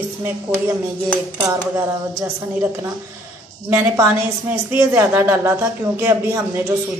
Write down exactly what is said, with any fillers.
इसमें कोई हमें ये तार वगैरह जैसा नहीं रखना। मैंने पानी इसमें इसलिए ज़्यादा डाला था क्योंकि अभी हमने जो सूजी